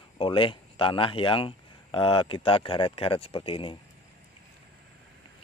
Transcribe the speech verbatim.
oleh tanah yang uh, kita garet-garet seperti ini.